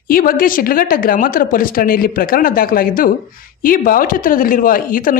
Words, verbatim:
ಈ ಬಗ್ಗೆ ಶಿಡ್ಲಘಟ್ಟ ಗ್ರಾಮಾಂತರ ಪೊಲೀಸ್ ಠಾಣೆಯಲ್ಲಿ ಪ್ರಕರಣ ದಾಖಲಾಗಿದ್ದು, ಈ ಭಾವಚಿತ್ರದಲ್ಲಿರುವ ಈತನು